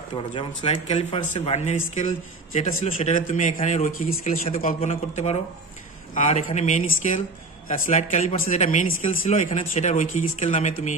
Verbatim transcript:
করতে পারো। যেমন স্লাইড ক্যালিপার্সের ভার্নিয়ার স্কেল যেটা ছিল সেটারে তুমি এখানে রৈখিক স্কেলের সাথে কল্পনা করতে পারো। আর এখানে মেইন স্কেল স্লাইড ক্যালিপার্সে যেটা মেইন স্কেল ছিল এখানে সেটা রৈখিক স্কেল নামে তুমি